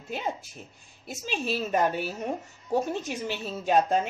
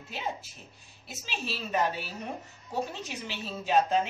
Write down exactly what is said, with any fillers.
थे अच्छे। इसमें हींग डाल रही हूँ, कोकनी चीज में हींग जाता नहीं।